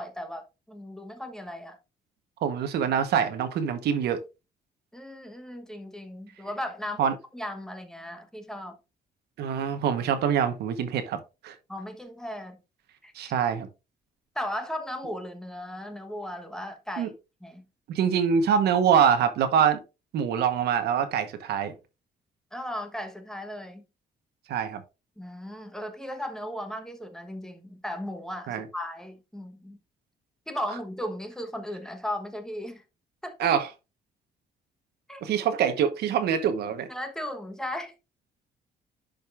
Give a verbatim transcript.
แต่แบบมันดูไม่ค่อยมีอะไรอะ ผมรู้สึกว่าน้ำใสมันต้องพึ่งน้ำจิ้มเยอะ อืม ๆ จริง ๆ หรือว่าแบบน้เพราะ ำต้มยำ อะไรเงี้ย พี่ชอบ อ๋อ ผมไม่ชอบต้มยำ ผมไม่กินเผ็ดครับ อ๋อ ไม่กินเผ็ด ใช่ครับ แต่ว่าชอบเนื้อหมูหรือเนื้อ เนื้อวัว หรือว่าไก่ อืม ไง? จริง ๆ ชอบเนื้อวัวอะครับ แล้วก็หมูรองลงมา แล้วก็ไก่สุดท้าย อ้าวเหรอ ไก่สุดท้ายเลย ใช่ครับ อืม เออ พี่ก็ชอบเนื้อวัวมากที่สุดนะจริง ๆ แต่หมูอะใชสุดท้่ าย อืม ที่บอกว่าหมูจุ่มนี่คือคนอื่นน่ะชอบไม่ใช่พี่ อ้าว พี่ชอบไก่จุ พี่ชอบเนื้อจุ่มเหรอครับเนี่เนย? ื้อจุ่ม ใช่